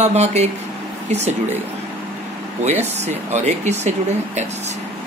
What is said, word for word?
भाग एक किससे जुड़ेगा? ओ एस से, और एक किससे जुड़ेगा? एच से।